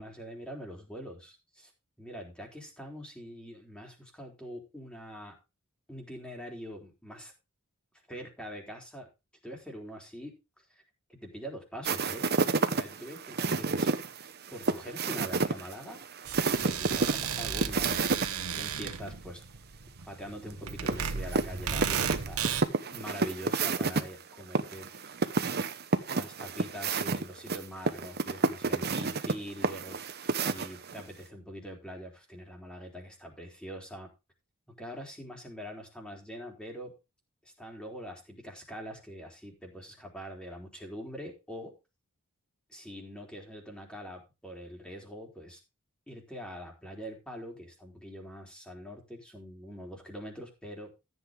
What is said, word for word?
Ansia de mirarme los vuelos. Mira, ya que estamos y me has buscado tú una, un itinerario más cerca de casa, yo te voy a hacer uno así que te pilla a dos pasos, ¿eh? O sea, yo te voy a decir que por cogerte una vez a Málaga y vas a pasar bomba. Empiezas pues pateándote un poquito de a la calle, la está maravillosa para comerte unas tapitas en los sitios más reconocidos, no sé, bici, luego si te apetece un poquito de playa, pues tienes la Malagueta que está preciosa. Aunque ahora sí, más en verano está más llena, pero están luego las típicas calas que así te puedes escapar de la muchedumbre o si no quieres meterte en una cala por el riesgo, pues irte a la playa del Palo, que está un poquillo más al norte, que son uno o dos kilómetros, pero